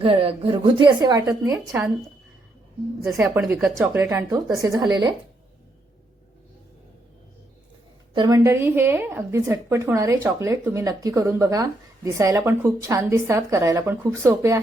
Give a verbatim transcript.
घर घरगुती असे वाटत नाही, छान जसे आपण विकत चॉकलेट आणतो तसे झालेले. तर मंडळी हे अगदी झटपट होणारे चॉकलेट तुम्ही नक्की करून बघा. दिसायला पण खूप छान दिसतात, करायला पण खूप सोपे आहे.